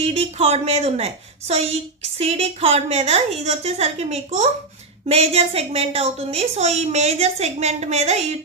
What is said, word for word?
CD card మీద ఉన్నాయి. So ఈ సిడి కార్డ్ మీద ఇది వచ్చేసరికి మీకు మేజర్ సెగ్మెంట్ అవుతుంది. సో ఈ మేజర్ సెగ్మెంట్ మీద ఈ